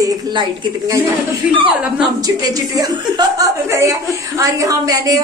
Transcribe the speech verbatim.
देख लाइट कितनी है, तो फिलहाल अब हम चिटे चिटे गए हैं। और यहाँ मैंने